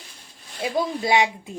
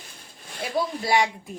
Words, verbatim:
এবং ব্ল্যাক দিয়ে।